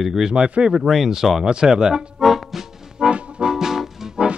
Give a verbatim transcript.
Degrees, my favorite Rain song. Let's have that.